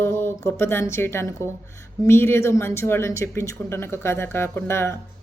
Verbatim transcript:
గొప్పదాన్ని చేయటానికో మీరేదో మంచివాళ్ళని చెప్పించుకుంటానికో కదా కాకుండా